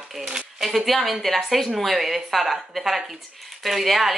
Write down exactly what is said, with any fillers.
Eh, efectivamente, la seis nueve de Zara, de Zara Kids, pero ideal, ¿eh?